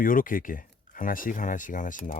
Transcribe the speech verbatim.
요렇게 이렇게 하나씩 하나씩 하나씩 나와.